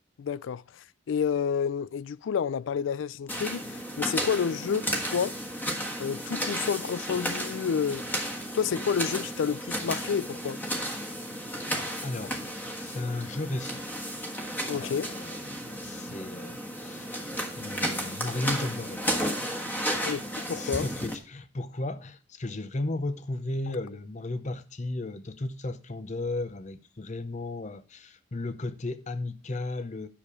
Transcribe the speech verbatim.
D'accord. Et, euh, et du coup, là, on a parlé d'Assassin's Creed, mais c'est quoi le jeu, toi, euh, tout console confondu, euh, toi, c'est quoi le jeu qui t'a le plus marqué et pourquoi? Alors, c'est un jeu récent. Ok. C'est euh, Mario Temporel. Et pourquoi? Pourquoi? Parce que j'ai vraiment retrouvé euh, le Mario Party euh, dans toute sa splendeur, avec vraiment euh, le côté amical,